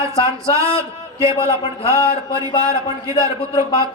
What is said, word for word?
सांसद केवल अपन घर परिवार अपन किधर पुत्र